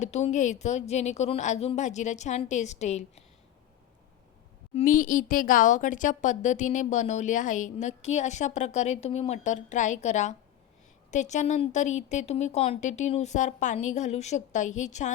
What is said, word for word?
परतून घ्यायचं जेणेकरून अजून भाजीला छान टेस्ट येईल। मी इथे गावाकडच्या पद्धतीने बनवले आहे, नक्की अशा प्रकारे तुम्ही मटर ट्राय करा। त्याच्यानंतर इथे तुम्ही क्वांटिटीनुसार पाणी घालू शकता। हे छान